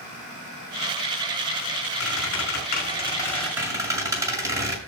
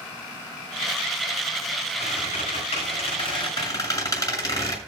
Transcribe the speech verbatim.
(no speech)